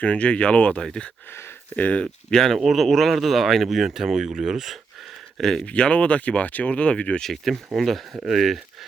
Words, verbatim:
gün önce Yalova'daydık. Ee, yani orada oralarda da aynı bu yöntemi uyguluyoruz. Ee, Yalova'daki bahçe, orada da video çektim. Onu da e,